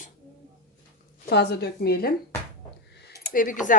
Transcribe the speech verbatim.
Fazla dökmeyelim. Ve bir güzel